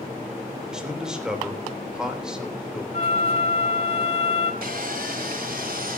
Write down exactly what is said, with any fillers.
Soon discover hot silk pillow.